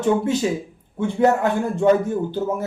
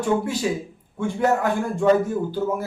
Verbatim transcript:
চব্বিশে কুচবিহার আসনে জয় দিয়ে উত্তরবঙ্গে